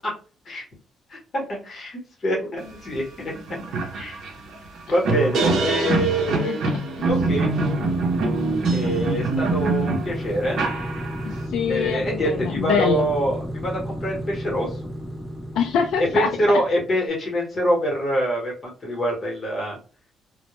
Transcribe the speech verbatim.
Sì. Va bene, eh, ok, è stato un piacere. Sì, Eh, e niente, mi bello. vado, mi vado a comprare il pesce rosso e penserò e, pe- e ci penserò per, eh, per quanto riguarda il,